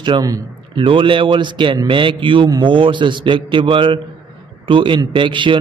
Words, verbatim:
Low levels can make you more susceptible to infection